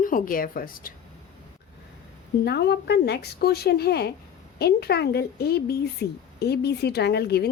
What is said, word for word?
हो गया है फर्स्ट। नाउ आपका नेक्स्ट क्वेश्चन है, in triangle A B C, A B C triangle given